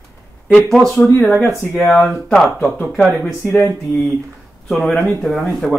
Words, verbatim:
e posso dire ragazzi che al tatto, a toccare questi denti, sono veramente veramente qualcosa